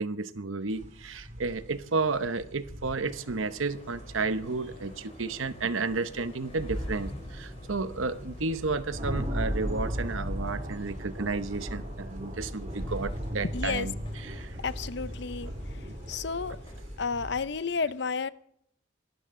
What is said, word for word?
in this movie. Uh, it for uh, it for its message on childhood education and understanding the difference. So uh, these were the some uh, rewards and awards and recognition uh, this movie got that Yes, time. absolutely. So, uh, I really admire